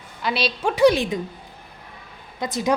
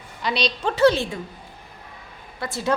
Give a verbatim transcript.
અને એક પૂઠું લીધું. પછી